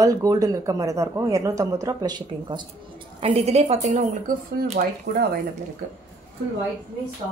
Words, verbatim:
All கோல்டில் இருக்க மாதிரி தான் இருக்கும். இரநூத்தம்பது ரூபா ப்ளஸ் ஷிப்பிங் காஸ்ட். அண்ட் இதிலே பார்த்தீங்கன்னா உங்களுக்கு ஃபுல் ஒயிட் கூட அவைலபிள் இருக்குது. ஃபுல் ஒயிட்மே